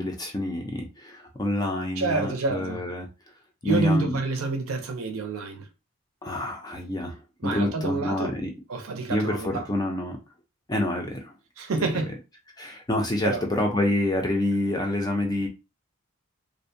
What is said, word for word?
lezioni Certo, online, certo. uhm, Io ho noi dovuto fare am l'esame di terza media online. Ah, ahia, Ma in realtà da brutto. un No, lato i ho io faticato per ma a metà. fortuna no. Eh no, è vero. È ve no, sì certo, Però però poi arrivi all'esame di